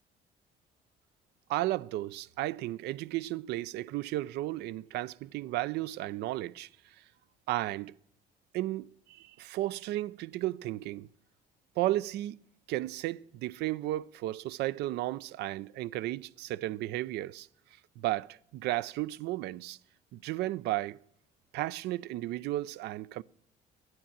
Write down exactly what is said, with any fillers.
All of those. I think education plays a crucial role in transmitting values and knowledge and in fostering critical thinking. Policy can set the framework for societal norms and encourage certain behaviors, but grassroots movements driven by passionate individuals and